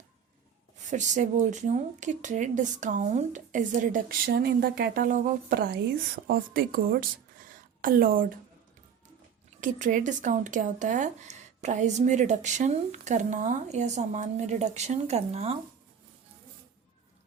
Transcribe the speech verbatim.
फिर से बोल रही हूँ कि trade discount is the reduction in the catalogue of price of the goods allowed. कि ट्रेड डिस्काउंट क्या होता है, प्राइस में रिडक्शन करना या सामान में रिडक्शन करना